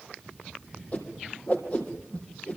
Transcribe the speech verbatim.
(no speech)